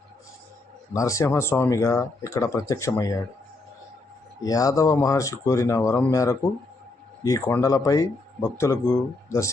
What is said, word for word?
నరసింహస్వామిగా ఇక్కడ ప్రత్యక్షమయ్యాడు. యాదవ మహర్షి కోరిన వరం మేరకు ఈ కొండలపై భక్తులకు దర్శనం